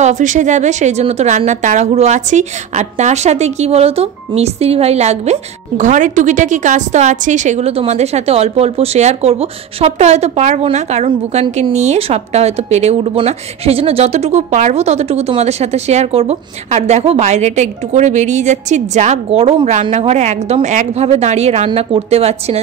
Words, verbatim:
অফিসে যাবে, সেই জন্য তো রান্নার তাড়াহুড়ো আছেই। আর তার সাথে কি বলো তো, মিস্ত্রি ভাই লাগবে, ঘরের টুকিটাকি কাজ তো আছেই, সেগুলো তোমাদের সাথে অল্প অল্প শেয়ার করব। সবটা হয়তো পারবো না, কারণ বুকানকে নিয়ে সবটা হয়তো পেরে উঠবো না, সেই জন্য যতটুকু পারবো ততটুকু তোমাদের সাথে শেয়ার করব। আর দেখো বাইরেটা একটু করে বেরিয়ে যাচ্ছি, যা গরম, রান্নাঘরে একদম একভাবে দাঁড়িয়ে রান্না করতে পারছি না।